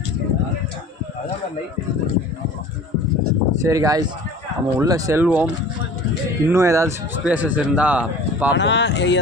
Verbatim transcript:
சரி காய்ஸ், நம்ம உள்ளே செல்வோம். இன்னும் ஏதாவது ஸ்பேசஸ் இருந்தால் பார்ப்போம்.